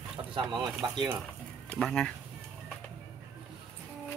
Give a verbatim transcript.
Có sao mọi người cho ba chiên à? Ba nha.